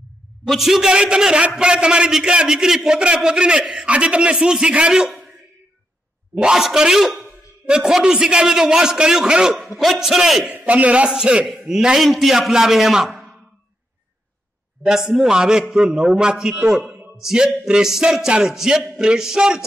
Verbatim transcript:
પૂછ્યું કે તમે રાત પડે તમારી દીકરા દીકરી પોતરા પોતરીને આજે તમને શું શીખાવ્યું? વોશ કર્યું? કોઈ ખોટું શીખાવ્યું તો વોશ કર્યું ખરું? કોઈ જ નહીં. તમને રસ છે નાઇન્ટી અપલાવે એમાં. દસમું આવે તો નવમાંથી તો જે પ્રેશર ચાલે જે પ્રેશર